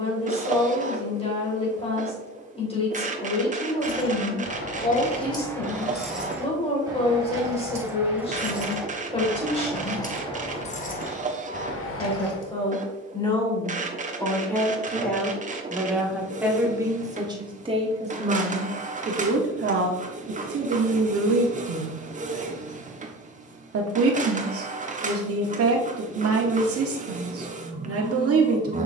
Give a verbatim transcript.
The soul entirely passed into its original being, all these things, no more closing, separation, partition. I have thought, known, or had to doubt whether there had ever been such a state as mine. It would have exceedingly relieved me. That weakness was the effect of my resistance, and I believe it was